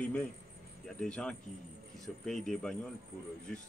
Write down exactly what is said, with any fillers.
Mais il y a des gens qui, qui se payent des bagnoles pour juste